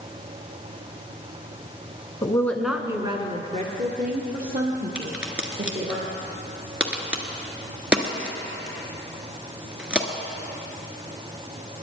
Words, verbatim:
But will it not be rather a dreadful thing for some people if they are